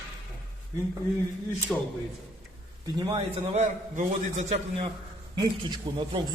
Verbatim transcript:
Він, він, він щелкається. Піднімається наверх, виводить зачеплення муфточку на трьох